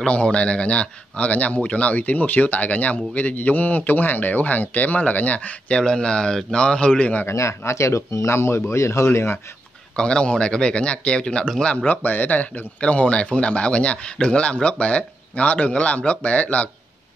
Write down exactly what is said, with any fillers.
đồng hồ này này cả nhà. À, cả nhà mua chỗ nào uy tín một xíu, tại cả nhà mua cái giống chúng hàng đẻo hàng kém á là cả nhà treo lên là nó hư liền à cả nhà, nó treo được năm mười bữa rồi hư liền à. Còn cái đồng hồ này cả về cả nhà treo chừng nào đừng có làm rớt bể đây, đừng cái đồng hồ này Phương đảm bảo cả nhà đừng có làm rớt bể, nó đừng có làm rớt bể là